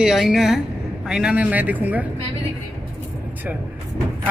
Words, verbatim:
ये आईना है, आईना में मैं दिखूंगा। मैं भी दिख रही हूँ। अच्छा।